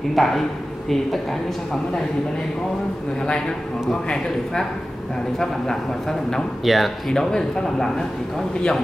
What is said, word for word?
Hiện tại thì tất cả những sản phẩm ở đây thì bên em có người Hà Lan đó, họ có hai cái liệu pháp là liệu pháp làm lạnh và liệu pháp làm nóng. Dạ. Thì đối với liệu pháp làm lạnh đó, thì có những cái dòng